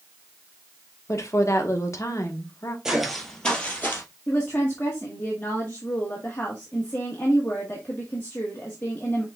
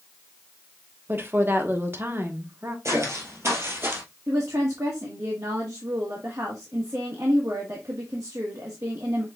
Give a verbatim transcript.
But for that little time, he was transgressing the acknowledged rule of the house in saying any word that could be construed as being inim-